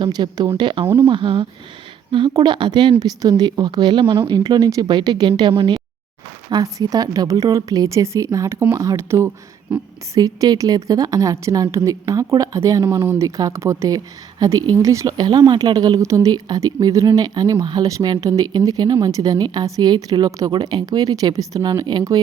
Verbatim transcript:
చెప్తూ ఉంటే, అవును మహా, నాకు కూడా అదే అనిపిస్తుంది. ఒకవేళ మనం ఇంట్లో నుంచి బయటకు గెంటామని ఆ సీత డబుల్ రోల్ ప్లే చేసి నాటకం ఆడుతూ సీట్ చేయట్లేదు కదా అని అర్చన అంటుంది. నాకు కూడా అదే అనుమానం ఉంది. కాకపోతే అది ఇంగ్లీష్లో ఎలా మాట్లాడగలుగుతుంది, అది మిథుననే అని మహాలక్ష్మి అంటుంది. ఎందుకైనా మంచిదని ఆ సిఐ త్రిలోక్తో కూడా ఎంక్వైరీ చేపిస్తున్నాను. ఎంక్వైరీ